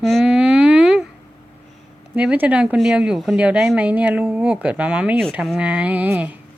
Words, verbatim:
อืมเดี๋ยวจะนอนคนเดียวอยู่คนเดียวได้ไหมเนี่ยลูกเกิดมาม่าไม่อยู่ทำไง